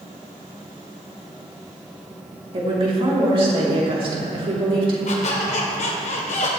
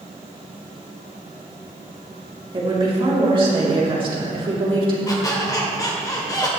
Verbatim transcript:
It would be far worse, Lady Augusta, if we believed